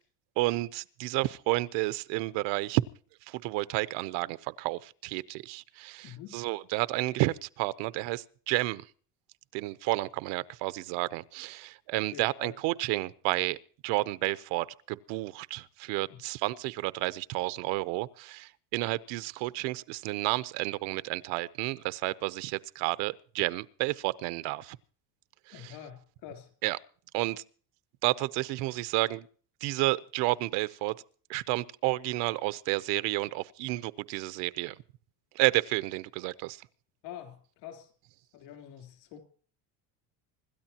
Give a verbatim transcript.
Und dieser Freund, der ist im Bereich Photovoltaikanlagenverkauf tätig. Mhm. So, der hat einen Geschäftspartner, der heißt Cem. Den Vornamen kann man ja quasi sagen. Ähm, der Ja. hat ein Coaching bei Jordan Belfort gebucht für zwanzig oder dreißigtausend Euro. Innerhalb dieses Coachings ist 'ne Namensänderung mit enthalten, weshalb er sich jetzt grade Cem Belfort nennen darf. Aha, krass. Ja, und da tatsächlich muss ich sagen, dieser Jordan Belfort stammt original aus der Serie und auf ihn beruht diese Serie. Äh, der Film, den du gesagt hast. Ah, krass. Hatte ich auch noch so